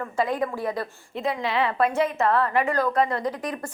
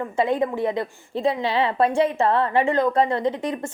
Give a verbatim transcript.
தலையிட முடியாது. இது என்ன பஞ்சாயத்தா? நடுவில் உட்காந்து வந்துட்டு தீர்ப்பு